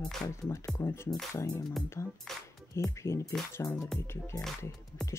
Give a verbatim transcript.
Karizmatik oyuncumuz Can Yaman'dan yepyeni bir canlı video geldi. Muhteşem.